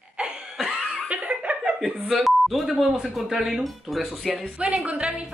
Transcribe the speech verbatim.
¿Dónde podemos encontrar, Lilu? ¿Tus redes sociales? Pueden encontrar mi